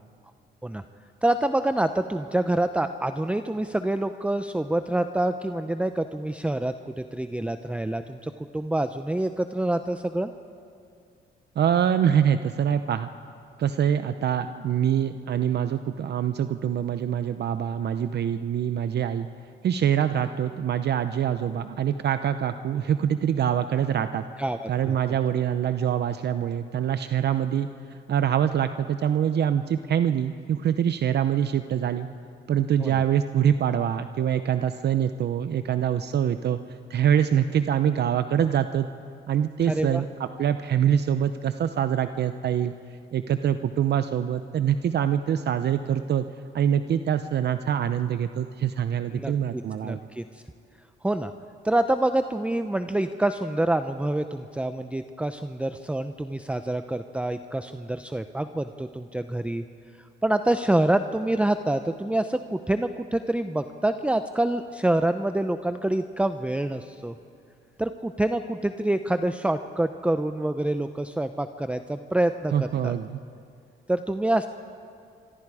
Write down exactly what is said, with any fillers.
हो ना. तर आता बघा ना, आता तुमच्या घरात अ अजूनही तुम्ही सगळे लोकं सोबत राहता, की म्हणजे नाही का तुम्ही शहरात कुठेतरी गेलात राहायला? तुमचं कुटुंब अजूनही एकत्र राहतं सगळं? अ, नाही, नाही तसं नाही पहा. कसं आहे आता मी आणि माझं कुटुं आमचं कुटुंब म्हणजे माझे बाबा, माझी बहीण, मी, माझी आई हे शहरात राहतो. माझे आजी-आजोबा आणि काका-काकू हे कुठेतरी गावाकडेच राहतात. गावात कारण राहतात. माझ्या वडिलांना जॉब असल्यामुळे त्यांना शहरामध्ये अ, राहावंच लागतं. त्याच्यामुळे जी आमची फॅमिली ही कुठेतरी शहरामध्ये शिफ्ट झाली. परंतु हो ना. ज्यावेळेस गुढीपाडवा किंवा एखादा सण येतो, एखादा उत्सव येतो, त्यावेळेस नक्कीच आम्ही गावाकडेच जातो आणि ते अरे सण वाह! आपल्या फॅमिलीसोबत कसा साजरा करता येईल, एकत्र कुटुंबासोबत, तर नक्कीच आम्ही ते साजरे करतो आणि नक्कीच त्या सणाचा आनंद घेतो. हे सांगायला देखील मला नक्कीच, तुम्हाला आवडेल. नक्कीच. हो ना. तर आता बघा तुम्ही म्हटलं इतका सुंदर अनुभव आहे तुमचा, म्हणजे इतका सुंदर सण तुम्ही साजरा करता, इतका सुंदर स्वयंपाक बनतो तुमच्या घरी. पण आता शहरात तुम्ही राहता, तर तुम्ही असं कुठे ना कुठेतरी बघता, की आजकाल शहरांमध्ये लोकांकडे इतका वेळ नसतो. तर कुठे ना कुठेतरी एखादं शॉर्टकट करून वगैरे लोकं स्वयंपाक करायचा प्रयत्न हो, हो. करतात. अगदी. तर तुम्ही असं